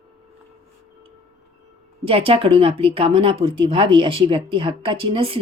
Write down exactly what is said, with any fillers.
ज्याच्याकडून आपली कामनापूर्ती व्हावी अशी व्यक्ती हक्काची नसली